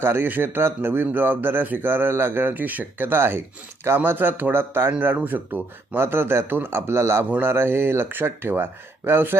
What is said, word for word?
कार्यक्षेत्रात नवीन जबाबदाऱ्या स्वीकारायला लागण्याची शक्यता आहे. कामाचा थोडा ताण जाणवू शकतो, मात्र त्यातून आपला लाभ होणार आहे हे लक्षात ठेवा. व्यवसाय